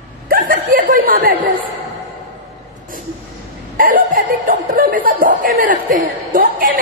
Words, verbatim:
कर सकती है कोई माँ बेड रेस्ट? एलोपैथिक डॉक्टर हमेशा धोखे में रखते हैं, धोखे में।